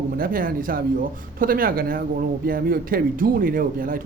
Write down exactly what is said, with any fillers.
မနက်ဖြန်ကနေစပြီးတော့ထွက်သမျှကဏ္ဍအကုန်လုံးကိုပြန်ပြီးတော့ထည့်ပြီးဒုအနေနဲ့ကိုပြန်လိုက်